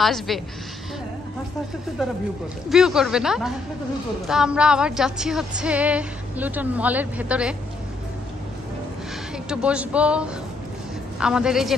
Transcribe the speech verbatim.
আসবে ভিউ করবে না, তা আমরা আবার যাচ্ছি হচ্ছে লুটন মলের ভেতরে, একটু বসবো। আমাদের এই যে